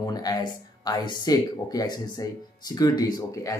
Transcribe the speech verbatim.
known as I S E C, okay, I S E C securities, okay, as